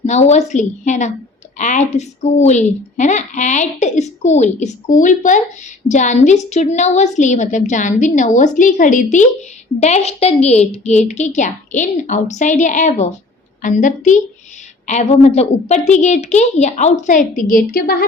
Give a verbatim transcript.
nervously, है ना, at school, है ना, एट स्कूल, स्कूल पर जानवी स्टूड नर्वसली, मतलब जानवी नर्वसली खड़ी थी, डैश द गेट, गेट के क्या, इन, आउटसाइड या एबव, अंदर थी, एबव मतलब ऊपर थी गेट के या आउटसाइड थी, गेट के बाहर